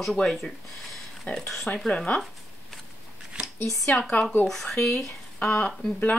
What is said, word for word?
joyeux, euh, tout simplement. Ici encore gaufré en blanc